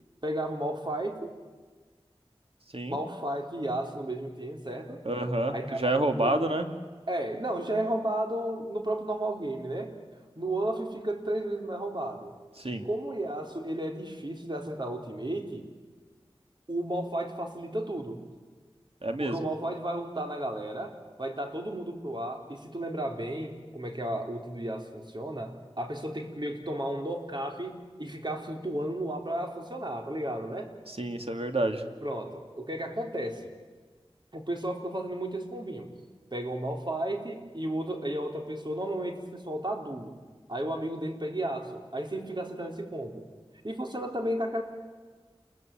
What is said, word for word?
Pegava o Malphite, Sim. Malphite e Yasuo no mesmo time, certo? Aí Aham. Que já é cada roubado, um. né? É, não, já é roubado no próprio normal game, né? No off fica três vezes mais roubado. Como o Sim. Yasuo ele é difícil de acertar ultimate, o Malphite facilita tudo. É Porque o mesmo. Malphite vai ultar na galera, vai estar todo mundo pro ar, e se tu lembrar bem como é que a ult do Yasuo funciona, a pessoa tem que meio que tomar um knock-up e ficar flutuando no ar pra funcionar, tá ligado, né? Sim, isso é verdade. Pronto. O que é que acontece? O pessoal fica fazendo muito esse combinho. Pega um Malphite e, o outro, e a outra pessoa, normalmente esse pessoal tá duro. Aí o amigo dele pega Yasuo. Aí você fica acertando esse combo. E funciona também com a